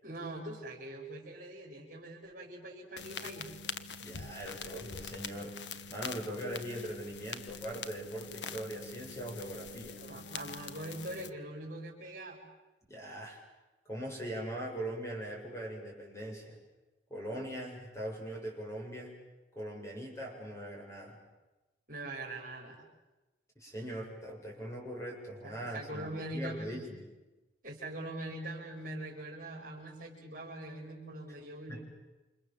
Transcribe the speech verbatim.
No, tú sabes que yo fue que le dije, tienes que meterte para aquí, para aquí, para aquí, para aquí. Ya, el próximo señor. Mano, le toca elegir entretenimiento, parte, deporte, historia, ciencia o geografía. Vamos por historia, que es lo único que pega. Ya. ¿Cómo se llamaba Colombia en la época de la independencia? Colonia, Estados Unidos de Colombia, Colombianita o Nueva Granada. Nueva Granada. Sí, señor, está usted con lo correcto. Ah, esa colombianita, me, esa colombianita me, me recuerda a una salchipapa que venden por donde yo vivo.